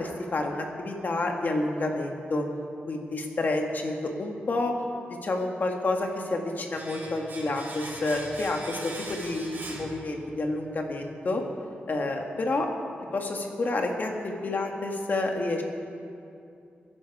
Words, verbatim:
Potresti fare un'attività di allungamento, quindi stretching, un po' diciamo un qualcosa che si avvicina molto al Pilates, che ha questo tipo di di movimenti di allungamento, ehm, però ti posso assicurare che anche il Pilates riesce